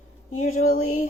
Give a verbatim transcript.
usually.